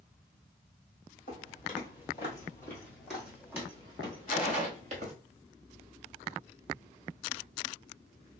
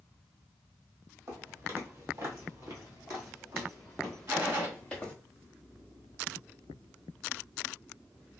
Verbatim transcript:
(no speech)